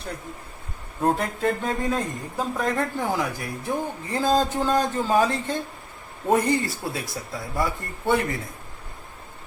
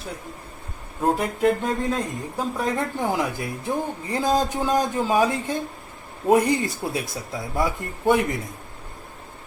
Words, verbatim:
Protected में भी नहीं, एकदम प्राइवेट में होना चाहिए। जो गिना चुना जो मालिक है वही इसको देख सकता है, बाकी कोई भी नहीं।